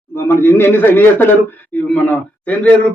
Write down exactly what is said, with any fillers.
మనకి ఎన్ని ఎన్ని ఎన్ని చేస్తలేరు మన సేంద్రియ